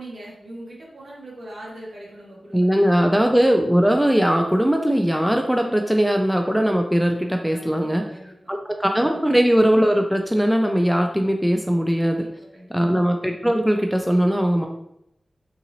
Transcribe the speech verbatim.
நீங்க இவங்க கிட்ட போனா நம்மளுக்கு ஒரு ஆறுதல் கிடைக்கும் நம்ம இல்லங்க. குடும்பத்துக்கு. அதாவது உறவு யா குடும்பத்தில யாரு கூட பிரச்சனையா இருந்தா கூட நம்ம பிறர்கிட்ட பேசலாங்க. கண்டிப்பா, கண்டிப்பா. அந்த கணவன் மனைவி உறவுல ஒரு பிரச்சனைன்னா நம்ம யார்ட்டயுமே பேச முடியாது. கண்டிப்பா, அ கண்டிப்பா. நம்ம பெற்றோர்கள் கிட்ட சொன்னோம்னா அவங்க